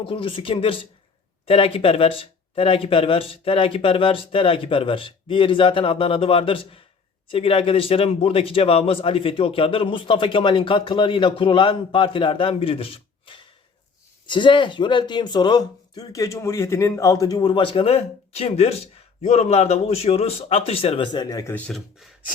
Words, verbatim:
kurucusu kimdir? Terakkiperver, terakkiperver, terakkiperver, terakkiperver. Diğeri zaten Adnan adı vardır. Sevgili arkadaşlarım, buradaki cevabımız Ali Fethi Okyar'dır. Mustafa Kemal'in katkılarıyla kurulan partilerden biridir. Size yönelttiğim soru, Türkiye Cumhuriyeti'nin altıncı Cumhurbaşkanı kimdir? Yorumlarda buluşuyoruz. Atış serbest değerli arkadaşlarım.